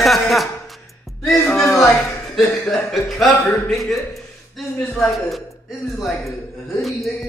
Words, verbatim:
This uh, is like a cover, nigga. This is like a, this is like a, a hoodie, nigga.